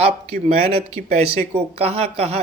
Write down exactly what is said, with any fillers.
आपकी मेहनत की पैसे को कहाँ कहाँ